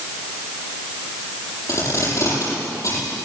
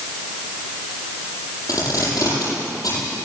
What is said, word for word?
(no speech)